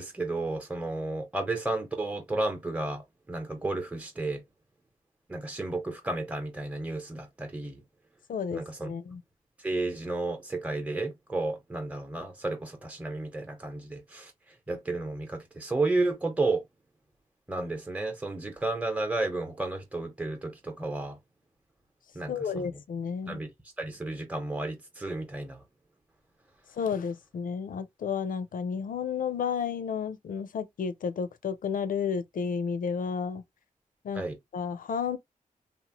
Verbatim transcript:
ですけど、その安倍さんとトランプがなんかゴルフしてなんか親睦深めたみたいなニュースだったり、そうでなんかそのすね。政治の世界でこうなんだろうな、それこそたしなみみたいな感じでやってるのも見かけて、そういうことなんですね。その時間が長い分他の人を打ってる時とかはなんかそのそうですね。旅したりする時間もありつつみたいな。そうですね。あとはなんか日本の場合の、そのさっき言った独特なルールっていう意味では、なんはい。か反